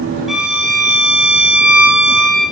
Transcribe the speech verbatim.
(no speech)